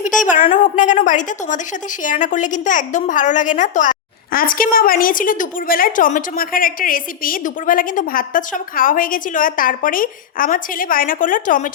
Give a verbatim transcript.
রেসিপিটাই বানানো হোক না কেন বাড়িতে তোমাদের সাথে শেয়ার না করলে কিন্তু একদম ভালো লাগে না। তো আজকে মা বানিয়েছিল দুপুরবেলায় টমেটো মাখার একটা রেসিপি। দুপুরবেলা কিন্তু ভাত টাত সব খাওয়া হয়ে গেছিলো, আর তারপরেই আমার ছেলে বায়না করলো টমেটো